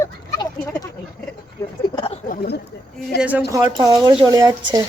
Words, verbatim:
দিদি সব ঘর ফাঁকা করে চলে যাচ্ছে।